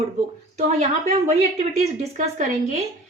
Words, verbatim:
Notebook. तो यहाँ पे हम वही एक्टिविटीज डिस्कस करेंगे